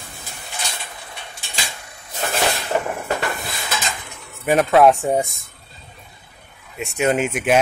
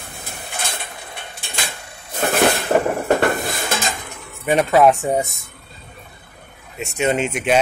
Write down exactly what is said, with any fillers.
It's been a process. It still needs a gas.